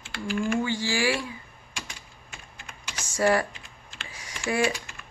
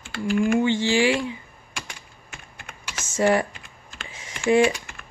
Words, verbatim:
mouiller, ça fait